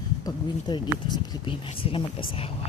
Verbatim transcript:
pag winter dito sa Pilipinas, sila mag-asawa.